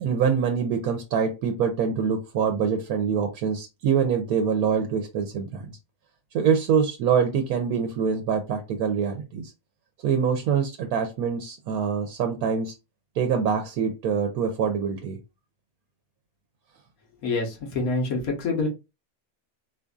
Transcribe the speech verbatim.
And when money becomes tight, people tend to look for budget friendly options, even if they were loyal to expensive brands. So it shows loyalty can be influenced by practical realities. So emotional attachments uh, sometimes take a backseat uh, to affordability. Yes, financial flexibility